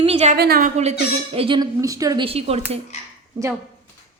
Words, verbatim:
তুমি যাবে না আমার কোলের থেকে, এই জন্য মিষ্টি ওর বেশি করছে। যাও।